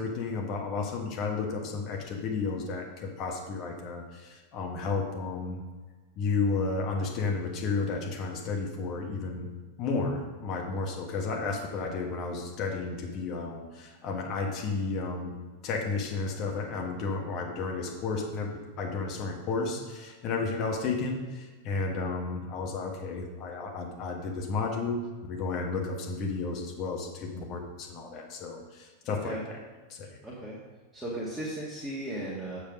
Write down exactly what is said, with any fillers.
everything about, about something, try to look up some extra videos that could possibly like uh, um, help um, you uh, understand the material that you're trying to study for even more, like more so, because that's what I did when I was studying to be um, I'm an I T um, technician and stuff. I'm doing like during this course, like during the certain course and everything I was taking, and um, I was like, okay, like I, I, I did this module. Let me go ahead and look up some videos as well, so take more notes and all that. So stuff Okay. like that. Say. Okay. So consistency and uh,